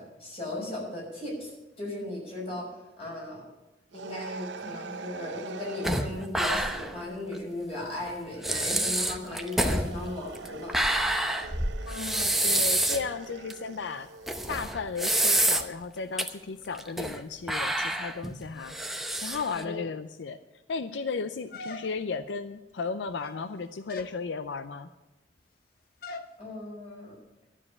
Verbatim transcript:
小小的 tips， 就是你知道啊，应该可能是一个女生是比较喜欢，一个女生就比较爱美，男生的话可能就非常冷了。啊，对，这样就是先把大范围缩小，然后再到具体小的里面去去猜东西哈，挺好玩的这个游戏。那你这个游戏平时也跟朋友们玩吗？或者聚会的时候也玩吗？嗯，